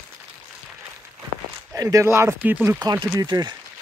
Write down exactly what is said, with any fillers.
And there are a lot of people who contributed